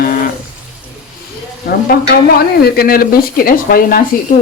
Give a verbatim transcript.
gampang kalau mau nih bikinnya lebih sedikit ya supaya nasi itu